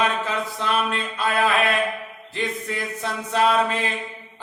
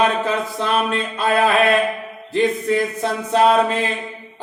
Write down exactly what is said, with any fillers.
कर सामने आया है, जिससे संसार में